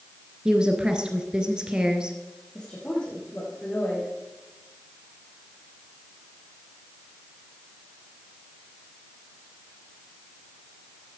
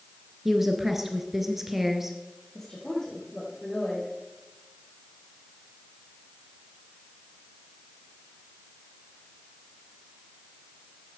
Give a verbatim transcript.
He was oppressed with business cares. Mister Thornton looked annoyed.